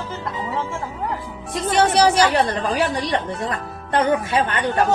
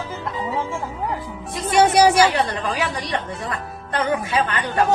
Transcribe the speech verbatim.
就倒了，可倒了。行行行行，院子里往院子里扔就行了，到时候开花就长。